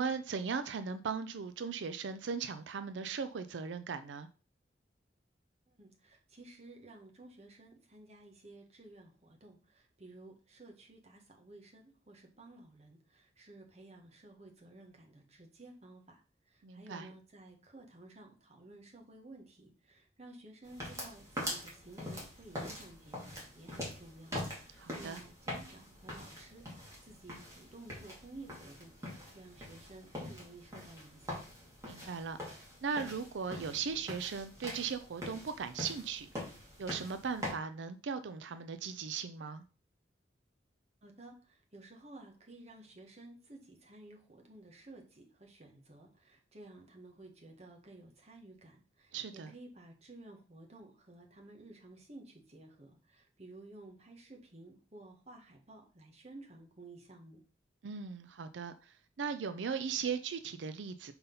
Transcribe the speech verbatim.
我们怎样才能帮助中学生增强他们的社会责任感呢？嗯，其实让中学生参加一些志愿活动，比如社区打扫卫生或是帮老人，是培养社会责任感的直接方法。还明白。有呢，在课堂上讨论社会问题，让学生知道自己的行为会影响别人，也很重要。另外，好的。家长和老师自己主动做公益活动，让学生更容易受到影响。明白了。那如果有些学生对这些活动不感兴趣，有什么办法能调动他们的积极性吗？好的，有时候啊，可以让学生自己参与活动的设计和选择，这样他们会觉得更有参与感。也可是的。以把志愿活动和他们日常兴趣结合，比如用拍视频或画海报来宣传公益项目。嗯，好的。那有没有一些具体的例子，